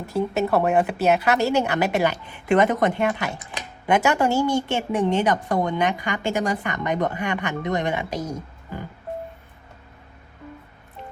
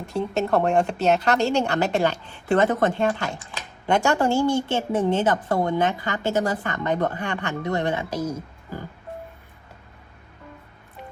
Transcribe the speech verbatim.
ทิ้งเป็นของเบอร์ออสเปียค่าไปนิดนึงอ่ะไม่เป็นไรถือว่าทุกคนให้อภัยแล้วเจ้าตัวนี้มีเกตหนึ่งในดอกโซนนะคะเป็นจำนวนสามใบบวกห้าพันด้วยเวลาตี